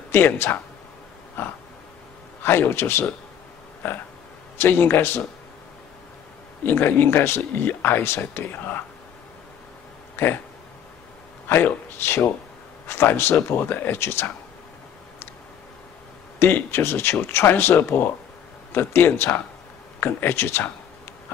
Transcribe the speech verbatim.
电厂，啊，还有就是，呃，这应该是，应该应该是 E I 才对啊。OK， 还有求反射波的 H 场 ，D 就是求穿射波的电场跟 H 场。